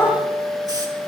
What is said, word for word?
(no speech)